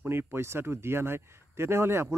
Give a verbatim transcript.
আপুনি পইচাটো দিয়া নাই তেনেহলে